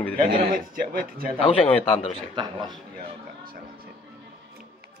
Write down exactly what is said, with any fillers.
Aku sih ngewetan terus. Iya, enggak salah sih.